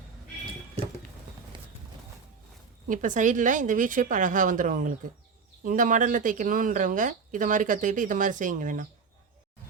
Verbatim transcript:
இப்போ சைடில் இந்த வீ ஷேப் அழகாக வந்துடும் உங்களுக்கு. இந்த மாடலில் தைக்கணுன்றவங்க இதை மாதிரி கற்றுக்கிட்டு இதை மாதிரி செய்யுங்க வேணாம்.